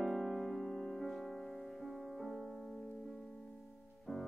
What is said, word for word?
(no speech)